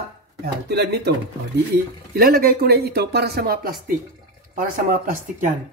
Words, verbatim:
Yan, tulad nito. O, di, ilalagay ko na ito para sa mga plastic. Para sa mga plastic yan.